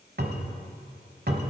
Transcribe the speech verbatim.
(no speech)